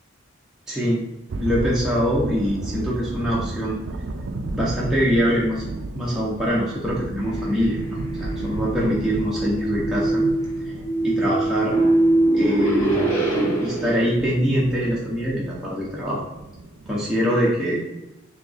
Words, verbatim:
Sí, lo he pensado y siento que es una opción bastante viable, más, más aún para nosotros que tenemos familia, ¿no? O sea, eso nos va a permitir no salir de casa y trabajar eh, y estar ahí pendiente de la familia y a la par del trabajo. Considero de que